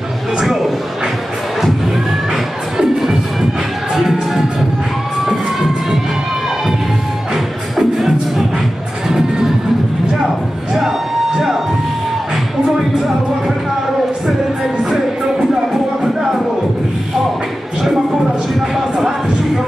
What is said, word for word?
Let's go. Ciao, ciao, ciao. Uno inizava a canaro, se ne sei, non mi davo a canaro. Oh, c'è ancora, c'è una bassa,